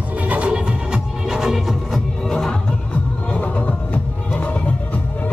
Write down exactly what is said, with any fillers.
(no speech)